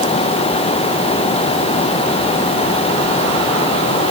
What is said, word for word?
(no speech)